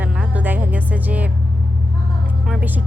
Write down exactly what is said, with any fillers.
না। তো দেখা গেছে যে আমার বেশি